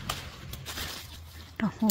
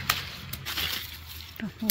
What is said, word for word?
然后